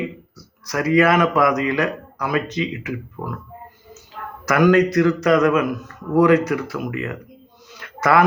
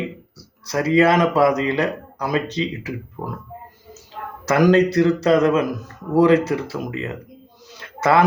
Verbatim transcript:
சரியான பாதையில் அமைச்சு இட்டுட்டு போகணும். தன்னை திருத்தாதவன் ஊரை திருத்த முடியாது. தான்